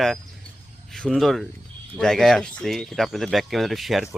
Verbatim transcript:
সুন্দর জায়গায় আসছি, সেটা আপনাদের ব্যাক ক্যামেরাটা শেয়ার